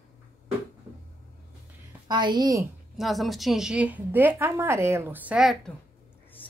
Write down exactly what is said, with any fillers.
Aí, nós vamos tingir de amarelo, certo?